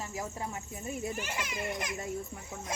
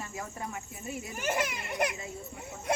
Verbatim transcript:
ನಾವು ಯಾವ ಥರ ಮಾಡ್ತೀವಿ ಅಂದರೆ ಇದೇ ದೊಡ್ಡ ಪತ್ರೆ ಗಿಡ ಯೂಸ್ ಮಾಡ್ಕೊಂಡು